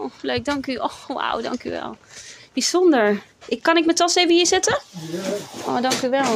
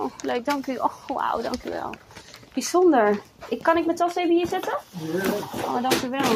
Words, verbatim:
Oh, leuk, dank u. Oh, wauw, dank u wel. Bijzonder. Ik, kan ik mijn tas even hier zetten? Ja. Oh, dank u wel.